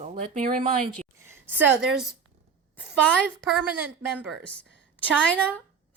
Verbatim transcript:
So let me remind you. So there's five permanent members. China,